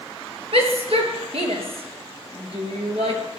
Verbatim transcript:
Mister Penis, do you like